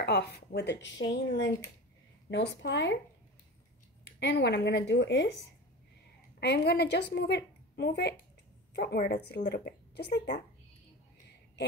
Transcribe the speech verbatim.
off with a chain link nose plier. And what I'm gonna do is I am gonna just move it move it frontwards a little bit, just like that.